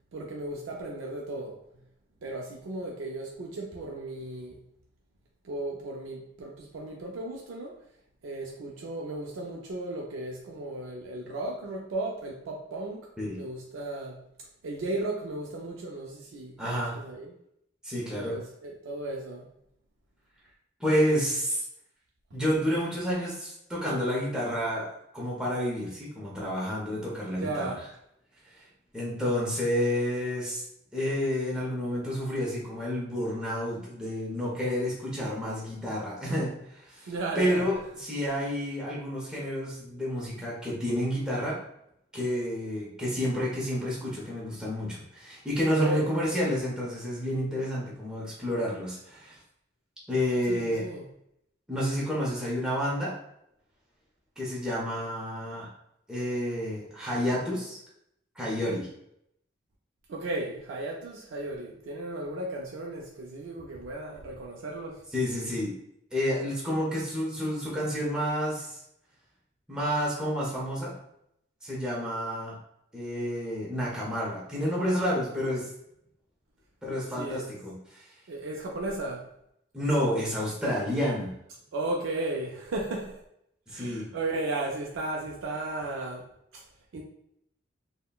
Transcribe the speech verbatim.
porque me gusta aprender de todo. Pero así como de que yo escuche por mi, por, por mi, por, pues por mi propio gusto, ¿no? Eh, escucho, me gusta mucho lo que es como el, el rock, rock pop, el pop punk, sí. Me gusta, el J-rock me gusta mucho, no sé si... Ah, sí, claro. Pues, eh, todo eso. Pues yo duré muchos años tocando la guitarra como para vivir, ¿sí? Como trabajando de tocar la guitarra. Ya. Entonces, eh, en algún momento sufrí así como el burnout de no querer escuchar más guitarra. Ya, ya. Pero sí hay algunos géneros de música que tienen guitarra que, que siempre, que siempre escucho, que me gustan mucho y que no son muy comerciales, entonces es bien interesante como explorarlos. Sí, sí, Eh, sí. no sé si conoces, hay una banda que se llama eh, Hayatus Kaiori. Ok, Hayatus Hayori, ¿tienen alguna canción en específico que pueda reconocerlos? Sí, sí, sí. Eh, es como que su, su, su canción más, más, como más famosa se llama eh, Nakamara. Tiene nombres raros, pero es, pero es Sí, es, fantástico. es japonesa. No, es australiano. Ok. Sí. Ok, ya, sí está, sí está